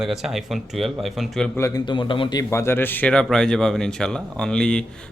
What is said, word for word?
কাছে iPhone twelve iPhone টুয়েলভগুলো কিন্তু মোটামুটি বাজারের সেরা প্রাইজে পাবেন ইনশাল্লাহ। অনলি